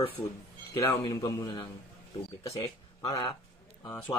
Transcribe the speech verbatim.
food, kailangan uminom ka muna ng tubig kasi para uh, swab